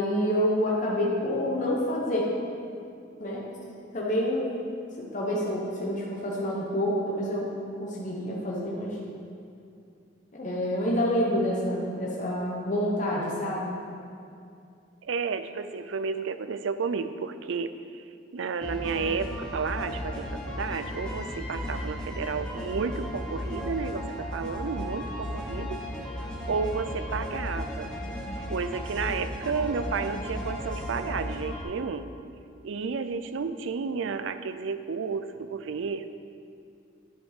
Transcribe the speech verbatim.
E eu acabei por não fazer, né? Também, se- talvez se eu, se eu me esforçasse mais um pouco, talvez eu conseguiria fazer, mas é, eu ainda lembro dessa, dessa vontade, sabe? É, tipo assim, foi mesmo que aconteceu comigo, porque na, na minha época, pra lá de fazer faculdade, ou você passava uma federal muito concorrida, né, igual você tá falando, muito concorrida, ou você pagava, coisa que na época meu pai não tinha condição de pagar de jeito nenhum. E a gente não tinha aqueles recursos do governo.